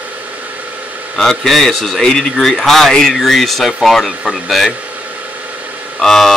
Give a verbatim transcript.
Okay, it says eighty degree, high eighty degrees so far to, for the day. Uh,